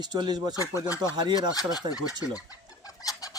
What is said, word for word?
চল্লিশ বছর পর্যন্ত হারিয়ে রাস্তা রাস্তায় ঘুরছিল।